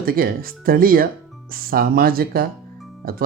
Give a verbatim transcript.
ಜೊತೆಗೆ ಸ್ಥಳೀಯ ಸಾಮಾಜಿಕ